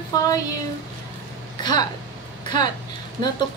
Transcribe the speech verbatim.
for you. Cut, cut. Not to